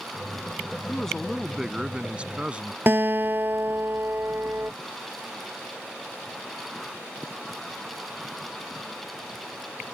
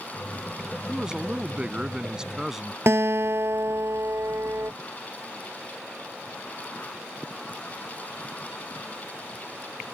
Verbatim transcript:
He was a little bigger than his cousin.